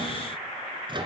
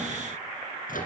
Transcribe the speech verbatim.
(no speech)